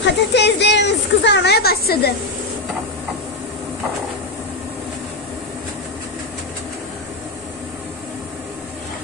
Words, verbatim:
Patateslerimiz kızarmaya başladı.